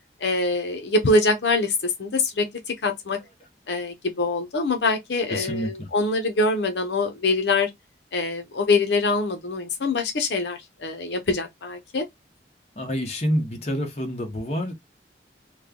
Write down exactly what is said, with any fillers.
Eee, yapılacaklar listesinde sürekli tik atmak, eee, gibi oldu ama belki, eee, Kesinlikle. onları görmeden o veriler, eee, o verileri almadan o insan başka şeyler, eee, yapacak belki. A, işin bir tarafında bu var.